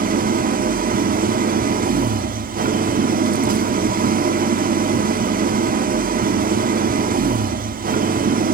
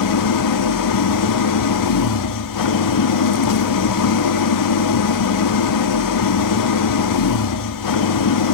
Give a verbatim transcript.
(no speech)